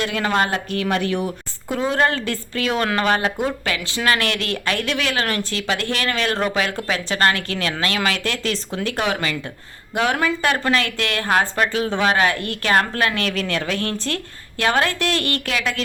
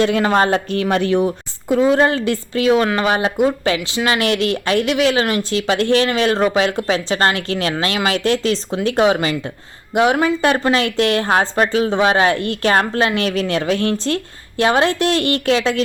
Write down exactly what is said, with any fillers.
జరిగిన వాళ్ళకి మరియు స్క్రూరల్ డిస్ప్రియో ఉన్న వాళ్లకు పెన్షన్ అనేది ఐదు వేల నుంచి పదిహేను వేల రూపాయలకు పెంచడానికి నిర్ణయం అయితే తీసుకుంది గవర్నమెంట్. గవర్నమెంట్ తరపున అయితే హాస్పిటల్ ద్వారా ఈ క్యాంపులు అనేవి నిర్వహించి ఎవరైతే ఈ కేటగిరీ